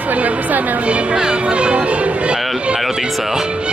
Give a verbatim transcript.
twenty percent now. I don't, I don't think so.